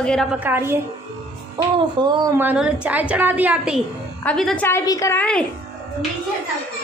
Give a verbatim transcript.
वगैरह पका रही है। ओहो, मानो ने चाय चढ़ा दी आती, अभी तो चाय पी कर आए।